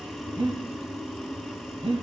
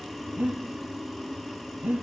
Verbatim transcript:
(no speech)